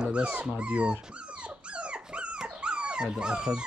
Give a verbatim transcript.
بسمع ديور. هذا أخذ